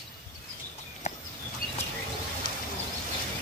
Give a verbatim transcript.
(no speech)